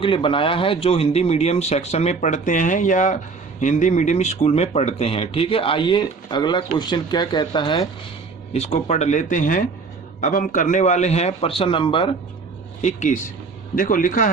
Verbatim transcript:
के लिए बनाया है जो हिंदी मीडियम सेक्शन में पढ़ते हैं या हिंदी मीडियम स्कूल में पढ़ते हैं। ठीक है, आइए अगला क्वेश्चन क्या कहता है इसको पढ़ लेते हैं। अब हम करने वाले हैं प्रश्न नंबर इक्कीस। देखो लिखा